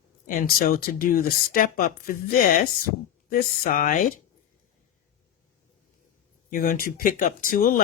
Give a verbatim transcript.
And so to do the step up for this, this side, you're going to pick up two eleven.